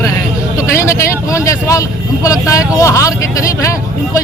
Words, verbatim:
है। तो कहीं ना कहीं पवन जायसवाल हमको लगता है कि वो हार के करीब है। उनको